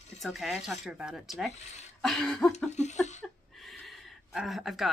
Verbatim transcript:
It's okay. I talked to her about it today. uh, I've got